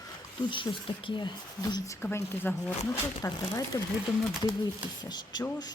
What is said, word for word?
Тут щось таке дуже цікавеньке загорнуто. Так, давайте будемо дивитися, що ж